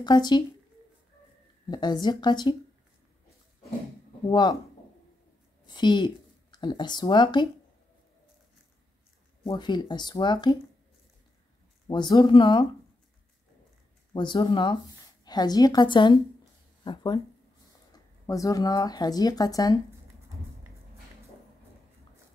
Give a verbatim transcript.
الأزقة وفي الأسواق وفي الأسواق وزرنا وزرنا حديقة عفوا وزرنا حديقة